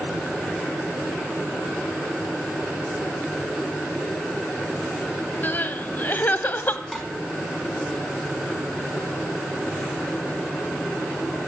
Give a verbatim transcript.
(no speech)